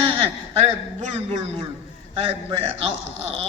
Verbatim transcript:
বলুন বলুন বলুন